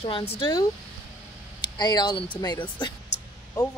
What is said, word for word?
restaurants do. I ate all them tomatoes. Over